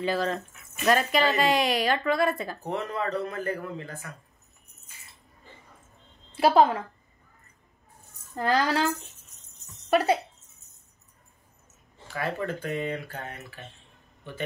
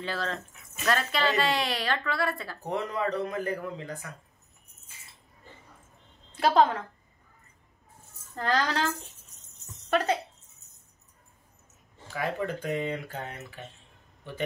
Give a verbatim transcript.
घरात केला काय अटपळ करायचं का? कोण वाढव म्हणले का मम्मीला सांग. गप्पा म्हणा हा म्हणा पडते काय पडतंय काय काय